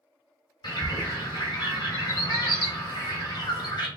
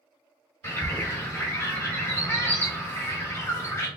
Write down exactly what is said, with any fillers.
(no speech)